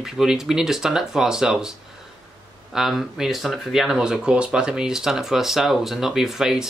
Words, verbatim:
People need to, we need to stand up for ourselves. Um, we need to stand up for the animals, of course, but I think we need to stand up for ourselves and not be afraid